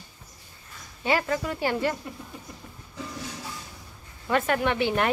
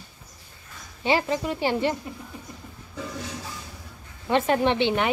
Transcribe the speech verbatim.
હે પ્રકૃતિ આમ જો વરસાદમાં બી નાય